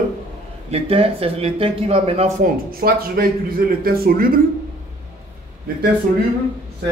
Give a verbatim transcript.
l'étain, c'est l'étain qui va maintenant fondre. Soit je vais utiliser l'étain soluble. L'étain soluble, c'est